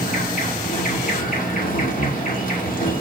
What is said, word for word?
(no speech)